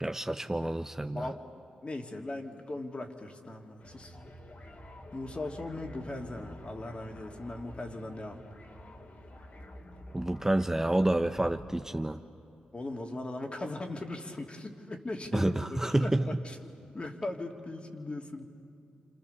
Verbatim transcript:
Ya saçmaladın sen de. Al. Neyse ben konuyu bırakıyoruz, tamam mı? Sus. Musa Soğlu bu penze mi? Allah rahmet eylesin, ben bu penzeden devam. Bu pense ya, o da vefat ettiği içinden. Oğlum o zaman adamı kazandırırsın. Öyle şey. Vefat ettiği için diyorsun.